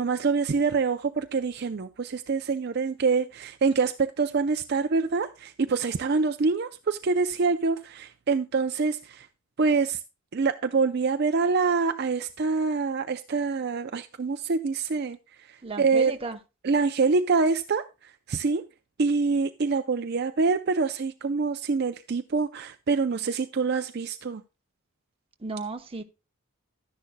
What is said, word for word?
Nomás lo vi así de reojo porque dije, no, pues este señor en qué, en qué aspectos van a estar, ¿verdad? Y pues ahí estaban los niños, pues ¿qué decía yo? Entonces, pues la- volví a ver a la, a esta, a esta, ay, ¿cómo se dice? La Eh, Angélica. la Angélica esta, sí, y, y la volví a ver, pero así como sin el tipo, pero no sé si tú lo has visto. No, sí.